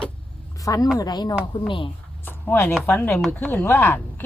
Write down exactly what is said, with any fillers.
ฝันมื้อใดน้อคุณแม่ห้วยนี่ฝันได้มื้อคืนว่าน